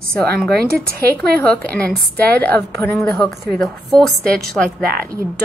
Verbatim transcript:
So I'm going to take my hook, and instead of putting the hook through the full stitch like that, you